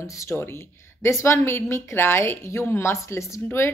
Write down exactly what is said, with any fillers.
story. This one made me cry. You must listen to it.